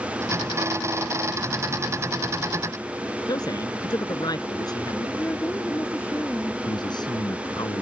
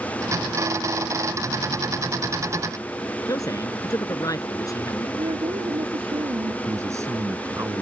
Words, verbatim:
Joseph, the typical rifle is... You don't necessarily. It was a sign of power.